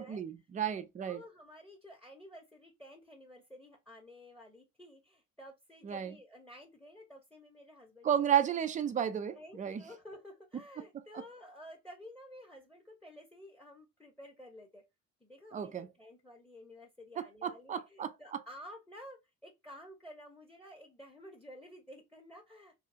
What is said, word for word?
है। Right, right, तो हमारी जो एनिवर्सरी टेंथ एनिवर्सरी आने वाली थी, तब से जब राइट। ये नाइंथ गई ना, तब से मैं मेरे हस्बैंड को congratulations by the way, thank you. Right. तो अ, तभी ना मेरे हस्बैंड को पहले से ही हम प्रिपेयर कर लेते हैं कि देखो ओके। मेरी टेंथ वाली एनिवर्सरी आने वाली है, तो आप ना एक काम करना, मुझे ना एक डायमंड ज्वेलरी देखकर ना